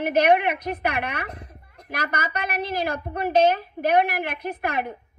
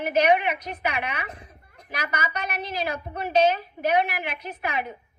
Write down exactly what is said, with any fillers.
నన్ను దేవుడు రక్షిస్తాడా? నా పాపాలన్నీ నేను ఒప్పుకుంటే దేవుడు నన్ను రక్షిస్తాడు.